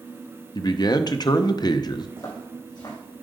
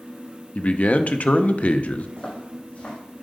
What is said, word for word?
He began to turn the pages.